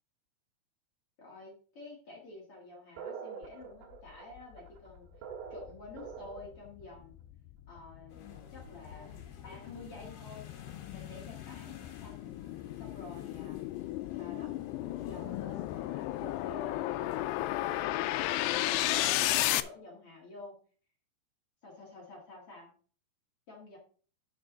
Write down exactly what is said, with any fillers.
Rồi cái cải thìa xào dầu hào đó siêu dễ luôn á. Cải đó bà chỉ cần trụng qua nước sôi trong vòng ờ, chắc là ba năm mươi giây thôi là sẽ nhanh tản xong. Xong rồi à, à, lóc dầu lên, đổ dầu hào vô, xào xào xào xào xào xào trong vòng